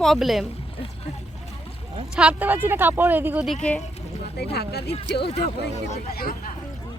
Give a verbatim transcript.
Problem, ছাড়তে পারছি না কাপড় এদিক ওদিকে, ধাক্কা দিচ্ছে ও জামাইকে।